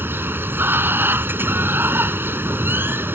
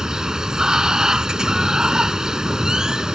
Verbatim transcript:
(no speech)